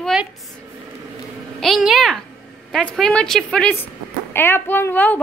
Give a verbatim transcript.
What? And yeah, that's pretty much it for this airborne robot.